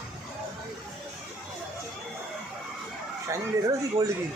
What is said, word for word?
Shining देख रहे हो गोल्ड की।